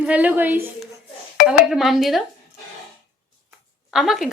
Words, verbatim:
Hello guys, আমাকে একটা মাম দিয়ে দাও আমাকে।